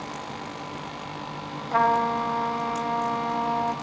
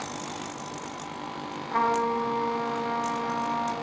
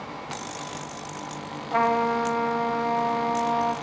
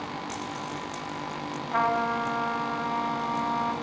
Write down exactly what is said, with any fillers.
(no speech)